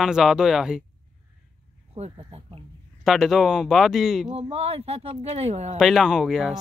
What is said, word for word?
आजाद होया ही कोई पता नहीं, ਤੁਹਾਡੇ ਤੋਂ ਬਾਅਦ ਹੀ ਬਾਅਦ ਸੱਤ ਅੱਗੇ ਦਾ ਹੀ ਹੋਇਆ, ਪਹਿਲਾਂ ਹੋ ਗਿਆ।